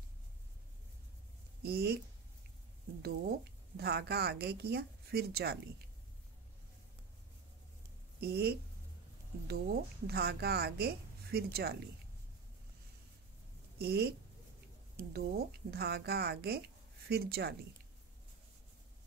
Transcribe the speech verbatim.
एक दो धागा आगे किया, फिर जाली, एक दो धागा आगे, फिर जाली, एक दो धागा आगे, फिर जाली।